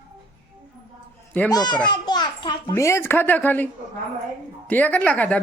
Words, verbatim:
એમ ન કરાય. બે જ ખાધા ખાલી. તે કેટલા ખાધા?